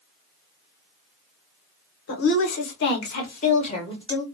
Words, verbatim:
But Louis's thanks had filled her with delight.